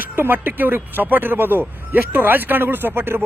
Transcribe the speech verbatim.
ಎಷ್ಟು ಮಟ್ಟಕ್ಕೆ ಅವ್ರಿಗೆ ಸಪೋರ್ಟ್ ಇರಬಹುದು, ಎಷ್ಟು ರಾಜಕಾರಣಿಗಳು ಸಪೋರ್ಟ್ ಇರಬಹುದು.